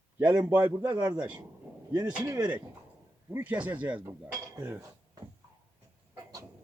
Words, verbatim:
Gelin bay burada kardeş. Yenisini verek. Bunu keseceğiz burada. Evet.